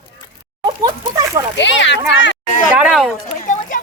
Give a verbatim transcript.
দাঁড়াও